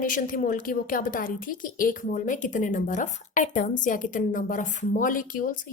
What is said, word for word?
definition थी मोल की, वो क्या बता रही थी कि एक मोल में कितने नंबर ऑफ एटम्स या कितने नंबर ऑफ मॉलिक्यूल्स